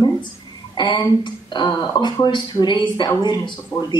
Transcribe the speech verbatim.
and uh, of course to raise the awareness of all these